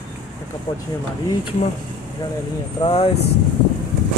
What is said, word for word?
A capotinha marítima, janelinha atrás.